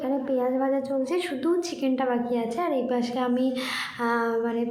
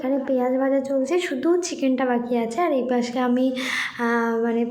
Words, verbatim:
এখানে পেঁয়াজ ভাজা চলছে, শুধু চিকেনটা বাকি আছে। আর এই পাশে আমি মানে